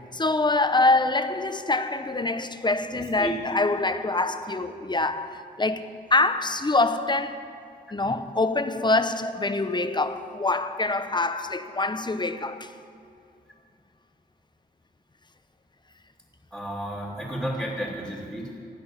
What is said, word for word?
So uh, let me just step into the next question that I would like to ask you. Yeah, like apps you often you know open first when you wake up. What kind of apps? Like once you wake up. Uh, I could not get that. Could you repeat?